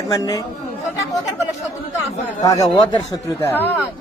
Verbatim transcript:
মানে ওদের শত্রুতা